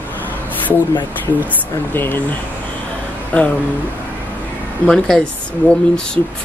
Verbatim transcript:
fold my clothes, and then um Monica is warming soup